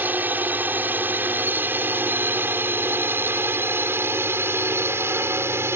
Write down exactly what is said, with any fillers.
(no speech)